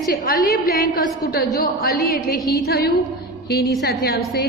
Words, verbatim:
છે Ali blank scooter. જો અલી એટલે હી થયું, હી ની સાથે આવશે